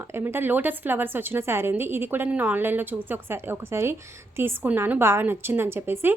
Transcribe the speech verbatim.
ఏమంటారు lotus flowers వచ్చిన శారీ ఉంది. ఇది కూడా నేను ఆన్లైన్లో చూసి ఒకసారి ఒకసారి తీసుకున్నాను, బాగా నచ్చిందని చెప్పేసి.